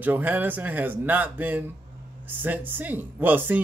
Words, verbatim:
Johansson has not been since seen. Well, seen.